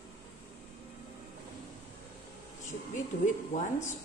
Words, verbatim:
Should we do it once